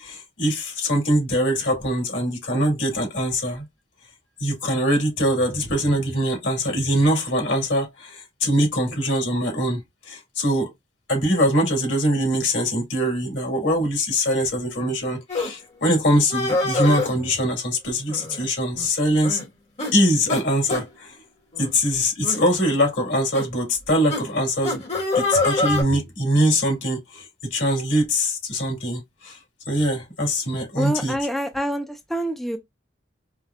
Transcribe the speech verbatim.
If something direct happens and you cannot get an answer, you can already tell that this person not giving me an answer is enough of an answer to make conclusions on my own. So I believe as much as it doesn't really make sense in theory, that wh- why would you see silence as information? When it comes to the human condition and some specific situations, silence is an answer. It is it's also a lack of answers, but that lack of answers it actually make it means something. It translates to something. So yeah, that's my own Well, I, take. I, I understand you.